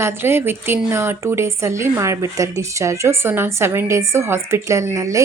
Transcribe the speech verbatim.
ಆದರೆ within two days ಅಲ್ಲಿ ಮಾಡಿಬಿಡ್ತಾರೆ ಡಿಸ್ಚಾರ್ಜ್. ಸೊ ನಾನು ಸೆವೆನ್ ಡೇಸ್ ಹಾಸ್ಪಿಟಲ್ ನಲ್ಲೇ